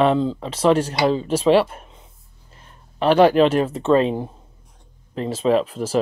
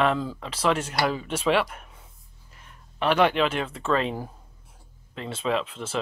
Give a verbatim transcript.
Um, I've decided to go this way up. I like the idea of the grain being this way up for the surface.